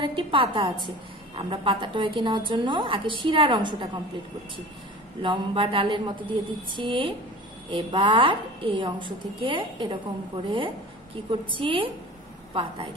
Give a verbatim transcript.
একটি পাতা আছে, আমরা পাতাটা এঁকে নেওয়ার জন্য আগে শিরার অংশটা কমপ্লিট করছি। লম্বা ডালের মতো দিয়ে দিচ্ছি, এবার এই অংশ থেকে এরকম করে কি করছি, পাতায়